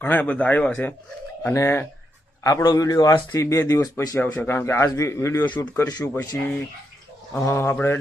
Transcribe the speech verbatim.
ઘણા બધા આવ્યા છે અને આપણો વિડીયો આજથી બે દિવસ પછી આવશે, કારણ કે આજ વિડીયો શૂટ કરીશું પછી આપણે